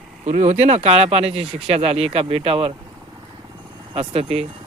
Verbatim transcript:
पूर्वी होती ना काळ्या पाण्याची शिक्षा झाली, एका बेटावर असतं ते